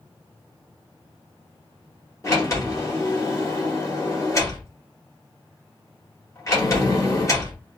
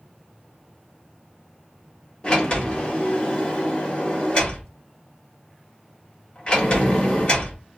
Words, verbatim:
(no speech)